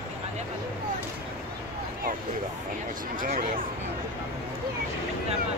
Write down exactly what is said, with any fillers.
Oh, look at that. Nice and